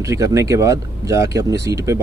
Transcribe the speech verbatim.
entry करने के बाद जाके अपनी सीट पे